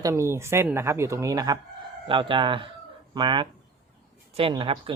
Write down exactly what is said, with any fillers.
จะมีเส้นนะครับอยู่ตรงนี้นะครับเราจะมาร์กเส้นนะครับ